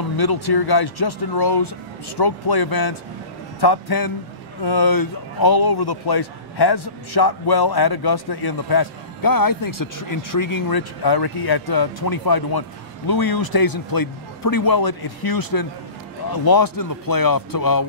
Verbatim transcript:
Middle tier guys, Justin Rose, stroke play events, top ten uh, all over the place, has shot well at Augusta in the past. Guy I think is intriguing, Rich, uh, Ricky, at uh, twenty-five to one. Louis Oosthuizen played pretty well at, at Houston, uh, lost in the playoff to uh,